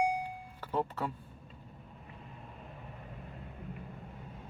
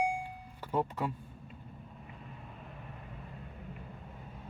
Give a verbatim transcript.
Кнопка.